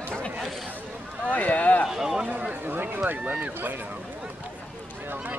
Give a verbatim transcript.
Oh yeah. I wonder if they could like let me play now.